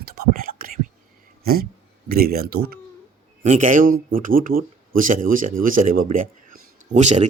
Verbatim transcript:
तो बापड्याला ग्रेव्ही. हां ग्रेव्ही आणतो. उठ. मी काय उठ उठ उठ हुशार आहे हुशार आहे हुशार आहे बाबड्या हुशार आहे.